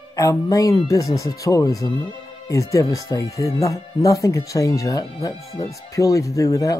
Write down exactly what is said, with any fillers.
Our main business of tourism is devastated. No, nothing could change that. That's, that's purely to do with our